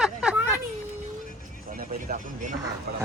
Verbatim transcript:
पाणी. पहिले टाकून घे ना.